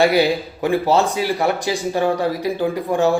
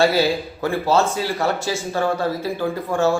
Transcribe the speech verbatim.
అలాగే కొన్ని పాలసీలు కలెక్ట్ చేసిన తర్వాత with in twenty four hours